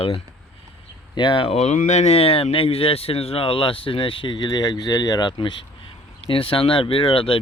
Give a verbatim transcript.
Ya oğlum benim, ne güzelsiniz. Allah sizi ne şekilde güzel yaratmış. İnsanlar bir arada